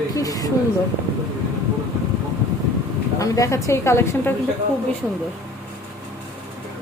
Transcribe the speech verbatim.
কি সুন্দর, আমি দেখাচ্ছি এই কালেকশনটা কিন্তু খুবই সুন্দর।